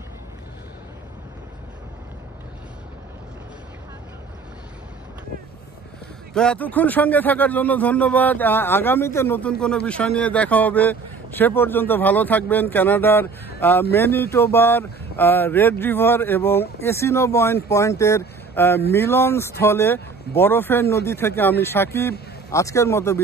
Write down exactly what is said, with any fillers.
তো এতক্ষণ সঙ্গে থাকার জন্য ধন্যবাদ। আগামীতে নতুন কোনো বিষয় নিয়ে দেখা হবে, সে পর্যন্ত ভালো থাকবেন। কানাডার ম্যানিটোবার, রেড রিভার এবং এসিনোবয়েন্ট পয়েন্টের মিলন স্থলে বরফের নদী থেকে আমি সাকিব আজকের মতো